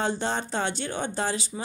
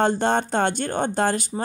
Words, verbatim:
मालदार ताजिर और दानिशमंद